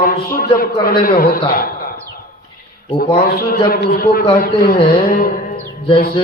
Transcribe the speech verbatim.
उपांशु जब करने में होता है, उपांशु जब उसको कहते हैं जैसे